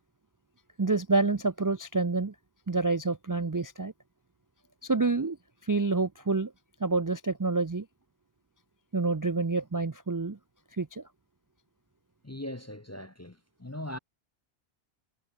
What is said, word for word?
This balanced approach strengthens the rise of plant-based diet. So, do you feel hopeful about this technology, you know, driven yet mindful future? Yes, exactly. You know,